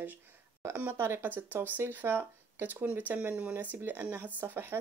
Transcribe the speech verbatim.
واما طريقه التوصيل فكتكون بثمن مناسب، لان هاد الصفحات